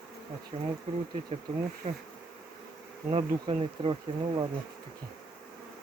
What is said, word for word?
А чому крутиться? Тому що надуханий трохи. Ну ладно, таке.